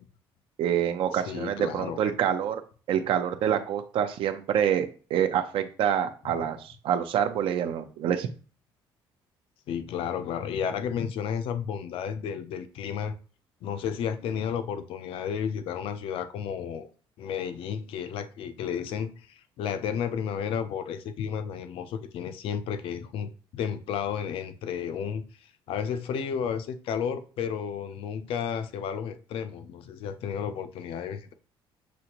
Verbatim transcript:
Eh, en Sí, ocasiones de pronto claro. el calor, el calor de la costa siempre eh, afecta a las, a los árboles y a la naturaleza. Sí, claro, claro. Y ahora que mencionas esas bondades del, del clima, no sé si has tenido la oportunidad de visitar una ciudad como Medellín, que es la que, que le dicen la eterna primavera por ese clima tan hermoso que tiene siempre, que es un templado en- entre un, a veces frío, a veces calor, pero nunca se va a los extremos. No sé si has tenido la oportunidad de visitar.